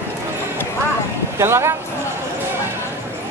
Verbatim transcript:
Jangan Kang.